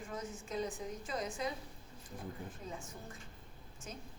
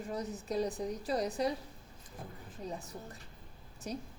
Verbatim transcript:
hidrólisis que les he dicho es el, el azúcar, ¿sí?